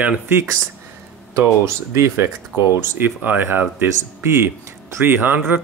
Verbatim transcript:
can fix those defect codes if I have this P three hundred